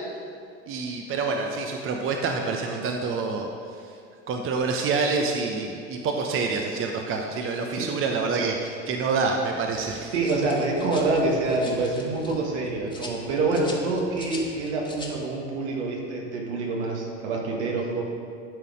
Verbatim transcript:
Y, pero bueno, sí, sus propuestas me parecen un tanto controversiales y, y poco serias en ciertos casos. Sí, lo de los fisuras, la verdad que, que no da, me parece. Sí, total, es como raro que sea es un poco serio. Como, pero bueno, supongo que queda mucho como un público, ¿viste? Este público más capaz tuitero,